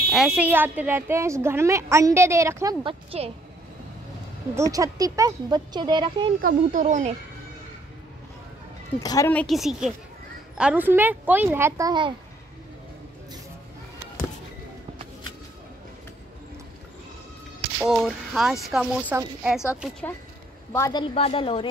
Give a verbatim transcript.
ऐसे ही आते रहते हैं। इस घर में अंडे दे रखे हैं बच्चे, दो छत्ती पे बच्चे दे रखे हैं इन कबूतरों ने घर में किसी के, और उसमें कोई रहता है। और आज का मौसम ऐसा कुछ है, बादल बादल हो रहे हैं।